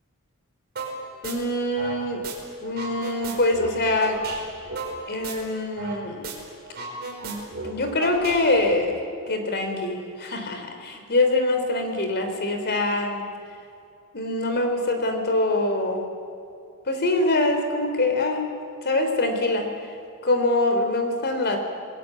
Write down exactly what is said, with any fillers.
Mm, mm, pues, o sea, em, yo creo que que tranqui. Yo soy más tranquila, sí, o sea, no me gusta tanto, pues sí, o sea, es como que, ah, ¿sabes? Tranquila. Como me gustan la